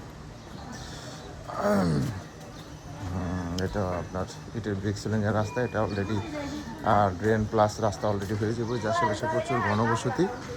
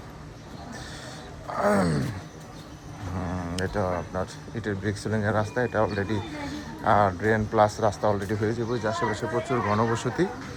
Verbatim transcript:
এটা আপনার ইটের ব্রিক সিলিংয়ের রাস্তা, এটা অলরেডি ড্রেন প্লাস রাস্তা অলরেডি হয়ে যাবে। যে আশেপাশে প্রচুর ঘনবসতি।